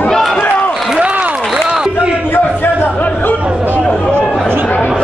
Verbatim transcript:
不要不要不要！你要现在。